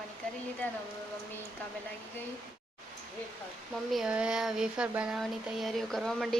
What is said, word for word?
પાણી કરી લીધા ને હવે મમ્મી કામે લાગી ગઈ. મમ્મી હવે વેફર બનાવવાની તૈયારીઓ કરવા માંડી.